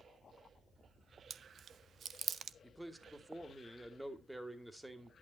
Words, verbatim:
He placed before me a note bearing the same